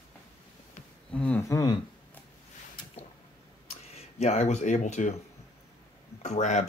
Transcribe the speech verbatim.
Mm-hmm. Yeah, I was able to grab